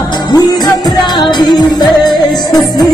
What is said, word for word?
We